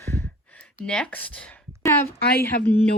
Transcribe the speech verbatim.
Next, I have I have no